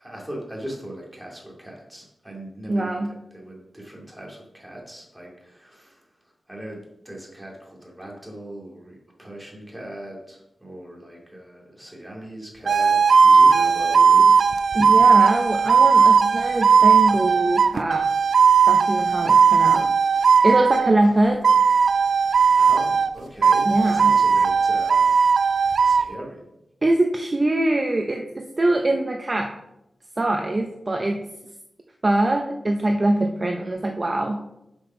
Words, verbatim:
I thought I just thought like cats were cats. I never wow. knew that there were different types of cats. Like I know there's a cat called a ragdoll, or a Persian cat, or like a Siamese cat. Did you know about all these? Yeah, well, I want a snow Bengal cat. That's even how it's pronounced. It looks like a leopard. Oh, okay. Yeah. Sounds a bit uh, scary. It's cute. It's, it's still in the cat size, but it's fur. It's like leopard print, and it's like wow.